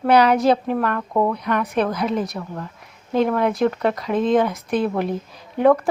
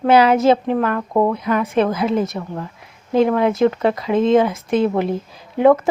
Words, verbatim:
मैं आज ही अपनी माँ को यहाँ से घर ले जाऊँगा। निर्मला जी उठकर खड़ी हुई और हंसते हुए बोली, लोग तो